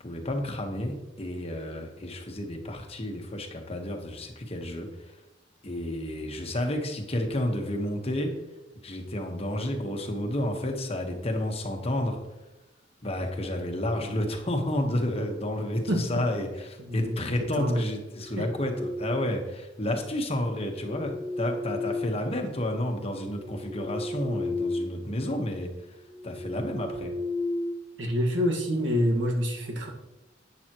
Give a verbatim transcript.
Je pouvais pas me cramer et, euh, et je faisais des parties, des fois jusqu'à pas d'heure, je sais plus quel jeu. Et je savais que si quelqu'un devait monter, que j'étais en danger, grosso modo, en fait, ça allait tellement s'entendre bah, que j'avais large le temps de- d'enlever tout ça et, et de prétendre que j'étais sous la couette. Ah ouais, l'astuce en vrai, tu vois, t'as, t'as, t'as fait la même toi, non? Dans une autre configuration, et dans une autre maison, mais t'as fait la même après. Je l'ai fait aussi, mais moi je me suis fait cramer.